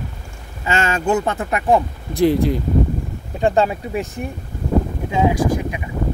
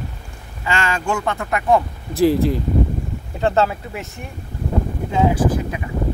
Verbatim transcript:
গোল পাথরটা কম। জি জি, এটার দাম একটু বেশি, এটা একশো ষাট টাকা।